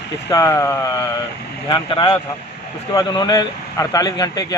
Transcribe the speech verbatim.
इसका ध्यान कराया था। उसके बाद उन्होंने अड़तालीस घंटे के